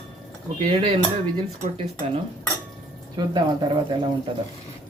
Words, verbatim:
ఒక ఏడు ఎనిమిది విజిల్స్ కొట్టిస్తాను. చూద్దాం ఆ తర్వాత ఎలా ఉంటుందో.